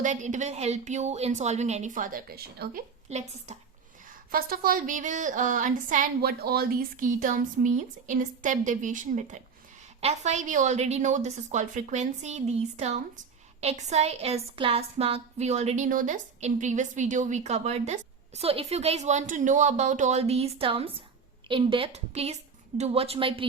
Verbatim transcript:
that it will help you in solving any further question. Okay, let's start. First of all, we will uh, understand what all these key terms means in a step deviation method. Fi, we already know this is called frequency, these terms. Xi is class mark, we already know this. In previous video we covered this. So if you guys want to know about all these terms in depth, please do watch my previous